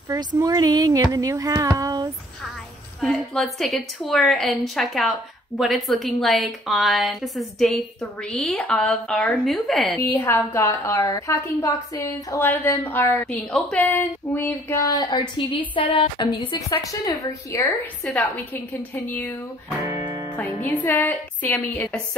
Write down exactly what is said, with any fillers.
First morning in the new house. Hi. Let's take a tour and check out what it's looking like on, this is day three of our move-in. We have got our packing boxes. A lot of them are being opened. We've got our T V set up, a music section over here so that we can continue playing music. Sammy is